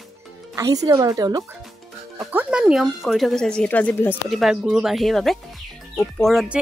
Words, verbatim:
আহিছিলে বাৰু তেওঁলোক অকণমান নিয়ম কৰি থৈ গৈছে যিহেতু আজি বৃহস্পতিবাৰ গুৰুবাৰ সেইবাবে ওপৰত যে